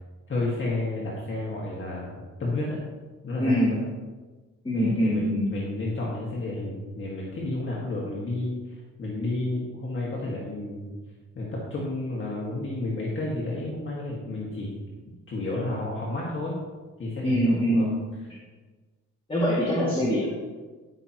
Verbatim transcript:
Chơi xe, đặt xe gọi là tâm huyết đấy, nó là Ừ. trải nghiệm đấy. Ừ. Mình Ừ. kiểu mình Ừ. mình nên chọn những xe địa hình để mình thích đi lúc nào cũng được. Mình đi mình đi hôm nay có thể là mình ờ, tập trung là muốn đi mười mấy cây gì đấy, hôm nay mình chỉ chủ yếu là hóng, hóng mát thôi, thì xe Ừ. địa hình nó Ừ. phù hợp. Nếu vậy thì chắc là xe điện.